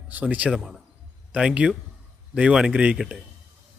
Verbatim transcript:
സുനിശ്ചിതമാണ്. Thank you. ദൈവം അനുഗ്രഹിക്കട്ടെ.